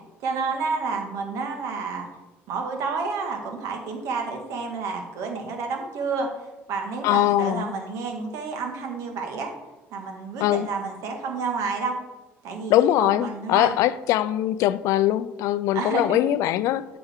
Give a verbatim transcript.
Cho nên á là mình á là mỗi buổi tối á là cũng phải kiểm tra thử xem là cửa nẻo đã đóng chưa. Và nếu mà thực sự là Ồ. mình nghe những cái âm thanh như vậy á, là mình quyết định Ừ. là mình sẽ không ra ngoài đâu, tại vì Đúng ví dụ rồi, mình ở hơi ở trong chùm mình luôn, ừ, mình cũng đồng ý với bạn á.